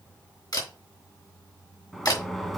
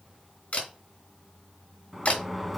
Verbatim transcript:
(no speech)